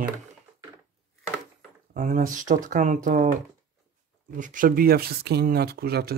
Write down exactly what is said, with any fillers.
Natomiast szczotka, no to już przebija wszystkie inne odkurzacze.